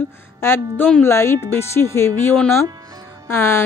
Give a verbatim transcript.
একদম লাইট, বেশি হেভিও না।